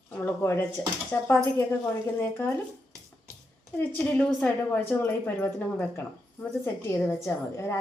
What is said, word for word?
നമ്മൾ കുഴച്ച് ചപ്പാത്തിക്കൊക്കെ കുഴക്കുന്നേക്കാളും ഒരു ഇച്ചിരി ലൂസായിട്ട് കുഴച്ച് നമ്മൾ ഈ പരുവത്തിന് നമ്മൾ വെക്കണം. എന്നിട്ട് സെറ്റ് ചെയ്ത് വെച്ചാൽ മതി.